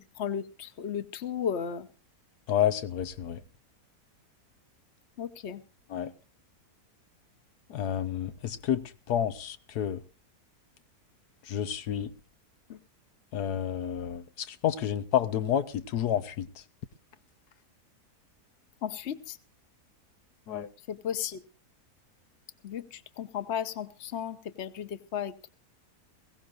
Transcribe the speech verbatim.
Tu prends le, tout- le tout. euh, Ouais, c'est vrai, c'est vrai. Ok. Ouais. Euh, est-ce que tu penses que je suis... euh, est-ce que tu penses que j'ai une part de moi qui est toujours en fuite? Ensuite, Ouais. c'est possible. Vu que tu te comprends pas à cent pour cent, tu es perdu des fois avec